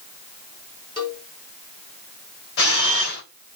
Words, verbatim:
(no speech)